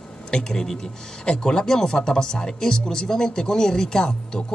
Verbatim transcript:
e crediti. Ecco, l'abbiamo fatta passare esclusivamente con il ricatto,